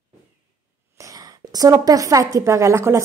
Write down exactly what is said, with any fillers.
Sono perfetti per la colazione